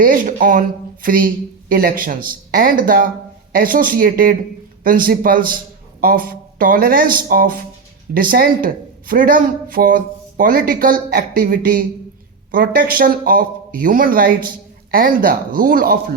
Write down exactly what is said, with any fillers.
based on free elections and the associated principles of tolerance of dissent, freedom for political activity, protection of human rights, and the rule of law.